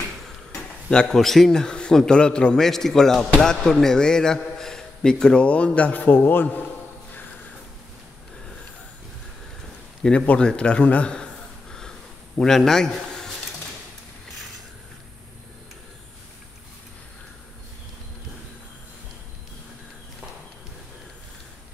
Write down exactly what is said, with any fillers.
la cocina, con todo lo electrodoméstico, lavaplatos, nevera, microondas, fogón. Tiene por detrás una, una Nike.